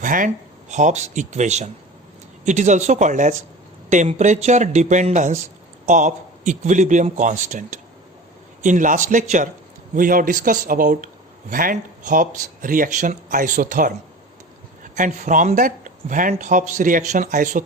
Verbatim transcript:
Van Hoff's equation. It is also called as temperature dependence of equilibrium constant. In last lecture, we have discussed about Van Hoff's reaction isotherm, and from that Van Hoff's reaction isotherm